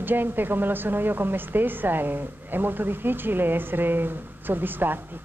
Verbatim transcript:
Gente come lo sono io con me stessa è, è molto difficile essere soddisfatti.